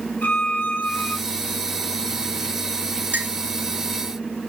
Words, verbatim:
(no speech)